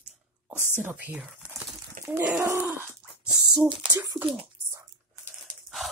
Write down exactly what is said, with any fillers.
I'll sit up here. Yeah, so difficult.